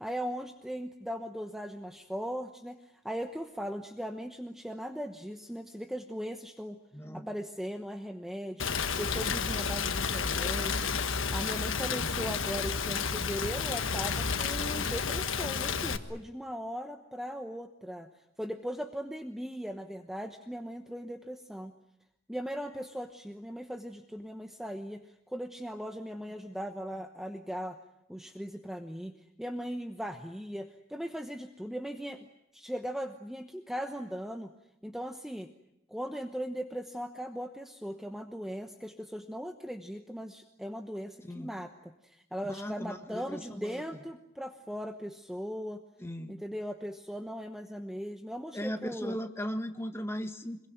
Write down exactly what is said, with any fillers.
Aí é onde tem que dar uma dosagem mais forte, né? Aí é o que eu falo, antigamente não tinha nada disso, né? Você vê que as doenças estão Não. aparecendo, é remédio, pessoas vivem à base de remédio. A minha mãe faleceu agora esse ano em fevereiro, ela estava com depressão, né, filho? Foi de uma hora para outra. Foi depois da pandemia, na verdade, que minha mãe entrou em depressão. Minha mãe era uma pessoa ativa, minha mãe fazia de tudo, minha mãe saía. Quando eu tinha loja, minha mãe ajudava lá a ligar os freezer para mim. Minha mãe varria, minha mãe fazia de tudo. Minha mãe vinha, chegava, vinha aqui em casa andando. Então, assim, quando entrou em depressão, acabou a pessoa, que é uma doença que as pessoas não acreditam, mas é uma doença que Sim. mata. Ela acho que vai Mata, mata. matando de Depressão mata. dentro para fora a pessoa, Sim. entendeu? A pessoa não é mais a mesma. Eu É, mostrei a pessoa pro ela, ela não encontra mais